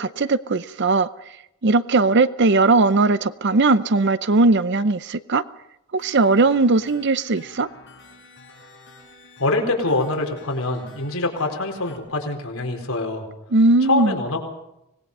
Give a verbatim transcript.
같이 듣고 있어. 이렇게 어릴 때 여러 언어를 접하면 정말 좋은 영향이 있을까? 혹시 어려움도 생길 수 있어? 어릴 때 두 언어를 접하면 인지력과 창의성이 높아지는 경향이 있어요. 음, 처음엔 언어